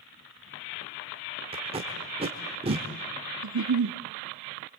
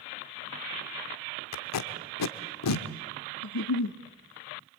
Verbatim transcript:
(no speech)